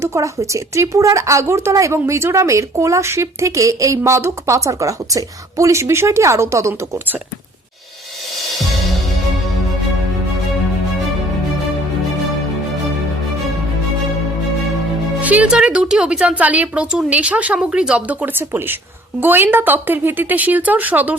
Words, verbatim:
করা হয়েছে। ত্রিপুরার আগরতলা এবং মিজোরামের কোলাশিপ থেকে এই মাদক পাচার করা হচ্ছে। পুলিশ বিষয়টি আরও তদন্ত করছে। শিলচরে দুটি অভিযান চালিয়ে প্রচুর নেশা সামগ্রী জব্দ করেছে পুলিশ। গোয়েন্দা তথ্যের ভিত্তিতে শিলচর সদর